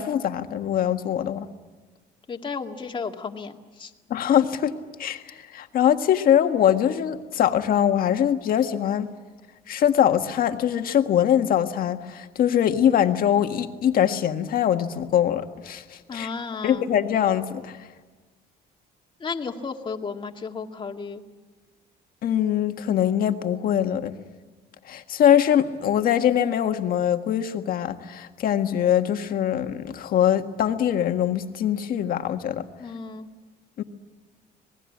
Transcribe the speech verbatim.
复杂的，如果要做的话。对，但是我们至少有泡面。啊，对。然后其实我就是早上我还是比较喜欢吃早餐，就是吃国内的早餐，就是一碗粥一一点儿咸菜我就足够了，就啊，是这样子。那你会回国吗？之后考虑？嗯，可能应该不会了。虽然是我在这边没有什么归属感，感觉就是和当地人融不进去吧，我觉得。嗯。